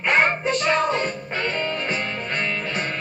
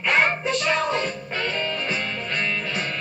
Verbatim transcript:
At the show.